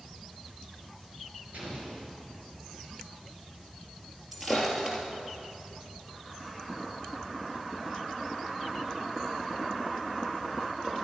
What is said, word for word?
(no speech)